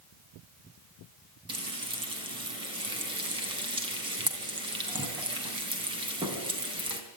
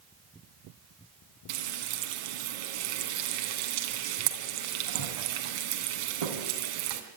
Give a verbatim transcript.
(no speech)